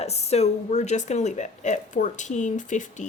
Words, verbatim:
So we're just going to leave it at fourteen fifty.